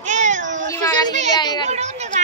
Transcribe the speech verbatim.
Gimana nih ya?